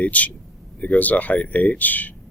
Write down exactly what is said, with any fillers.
H, it goes to height H,